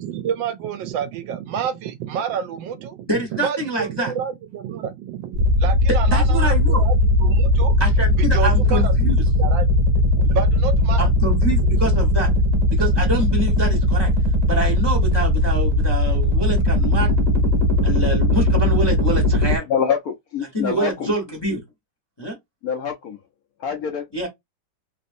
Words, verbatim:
Sema kuna sagiga. Mafi mara lumutu. There is nothing like that. Lakini that's what I know. I can see that I'm confused. But not matter. I'm confused because of that. Because I don't believe that is correct. But I know without without without ولد كان مات مش كمان ولد ولد صغير. لكن ولد زول كبير. ها؟ نلحقكم. حاجة ده. Yeah.